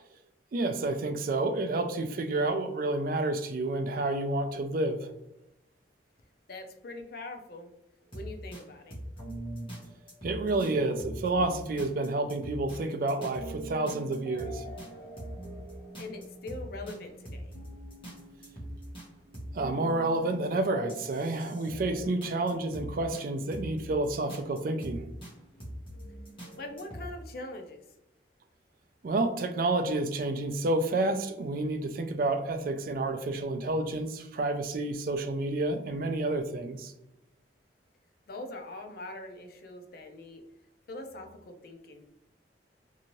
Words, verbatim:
Yes, I think so. It helps you figure out what really matters to you and how you want to live. It really is. Philosophy has been helping people think about life for thousands of years. Uh, more relevant than ever, I'd say. We face new challenges and questions that need philosophical thinking. Well, technology is changing so fast, we need to think about ethics in artificial intelligence, privacy, social media, and many other things.